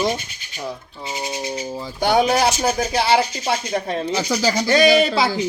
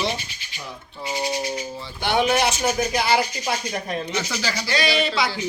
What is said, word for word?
তাহলে আপনাদেরকে আরেকটি পাখি দেখাই আমি। আচ্ছা দেখান তো। এই পাখি